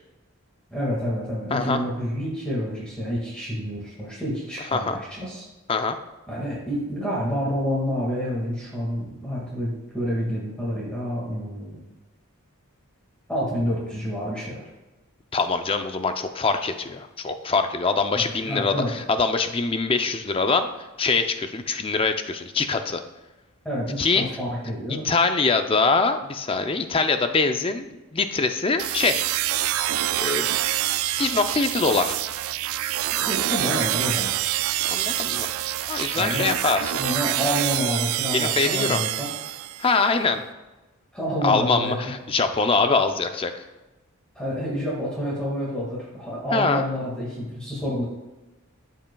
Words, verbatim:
Evet, evet, evet. Hı hı. Yani bir, bir iki yıl öncesi yani iki kişi gidiyoruz sonuçta. İki kişi Hı hı. paylaşacağız. Hı hı. Hani i- galiba Roland abi en azından şu an haritada görebildiğim kadarıyla hmm, altı bin dört yüz civarı bir şeyler. Tamam canım, o zaman çok fark ediyor. Çok fark ediyor. Adam başı bin Evet, liradan, evet. adam başı bin bin beş yüz liradan şeye çıkıyorsun. üç bin liraya çıkıyorsun. İki katı. Evet, iki kat Ki fark ediyor. İtalya'da bir saniye, İtalya'da benzin litresi şey e, bir nokta yedi dolar. Evet, öyle. Anladın mı? O yüzden şey Yani yaparsın. yine Alman olarak bir nokta yedi kiralarsan euro. alacaksan Ha, aynen. Alman Alman mı? abi. Japon'u abi az yakacak. Hani hem Japon Toyota Toyota alır. Ha- Ha. Almanlar da hiçbirisi sorun